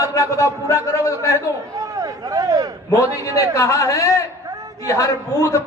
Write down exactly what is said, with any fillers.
मामला को तो पूरा करोगे तो कह दूं। मोदी जी ने कहा है कि हर बूथ